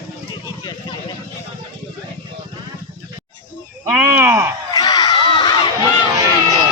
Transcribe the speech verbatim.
Ah!